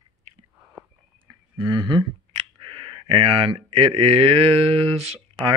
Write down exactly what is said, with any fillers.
Mm-hmm. And it is